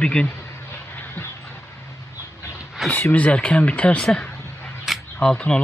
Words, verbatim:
Bir gün işimiz erken biterse altın olur.